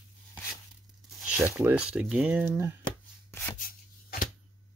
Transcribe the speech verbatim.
Checklist again.